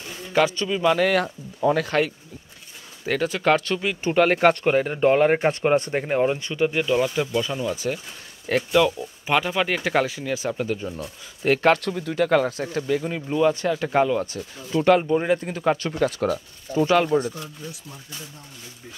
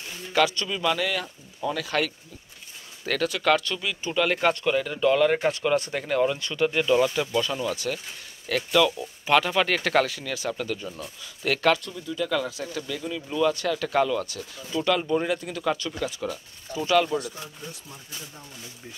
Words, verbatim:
কারচুপি মানে অনেক হাই, এটা হচ্ছে কারচুপি টোটালি কাজ করা, এটা ডলারের কাজ করা আছে, দেখেন অরেঞ্জ সুতা দিয়ে ডলারটা বসানো আছে। একটা ফাটাফাটি একটা কালেকশন নিয়ে আসছে আপনাদের জন্য। তো এই কারচুপি দুইটা কালার আছে, একটা বেগুনি ব্লু আছে আর একটা কালো আছে। টোটাল বডিটাতে কিন্তু কারচুপি কাজ করা, টোটাল বডিটা।